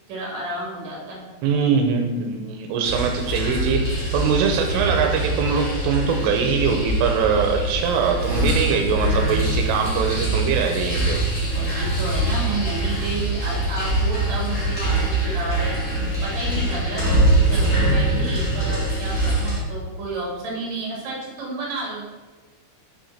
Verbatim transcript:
थोड़ा आराम हो जाता है। हुँ, हुँ, हुँ, हुँ। उस समय तो चाहिए ही चाहिए और मुझे सच में लगा था कि तुम लोग तुम तो गई ही होगी पर अच्छा तुम भी नहीं गई हो मतलब वही किसी काम की वजह से तुम भी रह गई यहीं पे। वही तो है ना, मैं नहीं गई अ, आप वो तब दिमाग में चला रहे हैं, पता ही नहीं लग रहा है कौन सी सब्ज़ी मैं थी, पर अब क्या करूँ, अब तो कोई ऑप्शन ही नहीं है, सच तुम बना लो।